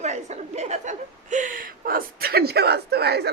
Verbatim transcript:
పైసలు ఉన్నాయి అసలు మస్తు అంటే మస్తు పైసలు